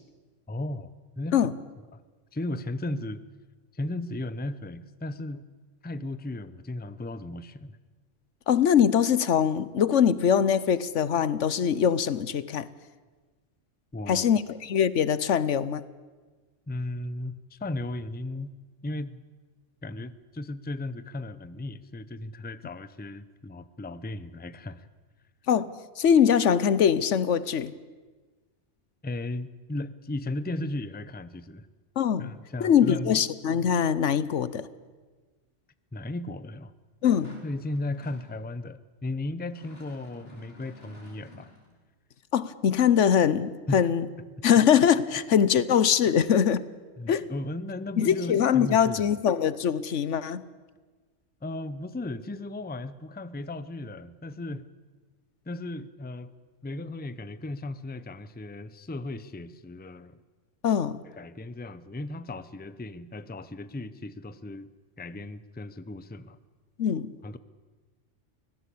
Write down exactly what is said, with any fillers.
哦，Netflix 嗯，啊，其实我前阵子前阵子也有 Netflix，但是太多剧了，我经常不知道怎么选。哦，那你都是从，如果你不用 Netflix 的话，你都是用什么去看？还是你我有订阅别的串流吗？嗯，串流已经因为感觉就是这阵子看的很腻，所以最近都在找一些老老电影来看。哦，所以你比较喜欢看电影胜过剧。诶，那以前的电视剧也会看，其实哦，像那你比较像不知道你喜欢看哪一国的？哪一国的哟？最嗯，近在看台湾的，你你应该听过《玫瑰童你眼》吧？哦，你看的很很很旧式。嗯，我我那那部你是喜欢比就挺有较惊趣的。悚的主题吗？呃，不是，其实我本来是不看肥皂剧的，但是但是呃，《玫瑰童你眼》感觉更像是在讲一些社会写实的的嗯，改编这样子，因为他早期的电影呃早期的剧其实都是改编真实故事嘛。嗯，